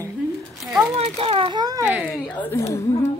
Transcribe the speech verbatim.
Oh my god, hi!